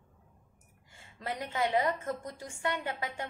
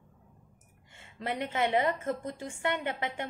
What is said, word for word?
Manakala keputusan dapatan